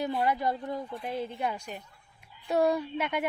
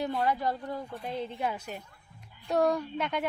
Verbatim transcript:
মরা জলগুলো গোটাই এদিকে আসে। তো দেখা যায়